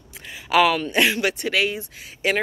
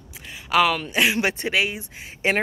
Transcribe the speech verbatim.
Um, but today's interview